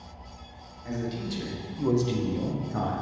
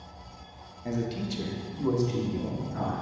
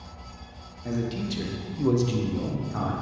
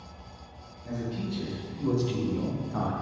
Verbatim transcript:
As a teacher, what do you know? Uh,